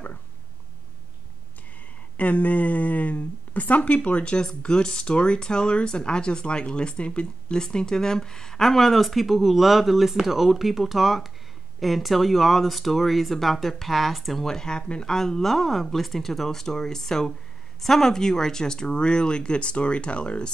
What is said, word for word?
And then some people are just good storytellers, and I just like listening listening to them. I'm one of those people who love to listen to old people talk and tell you all the stories about their past and what happened. I love listening to those stories. So some of you are just really good storytellers.